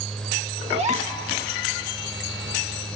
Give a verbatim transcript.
(no speech)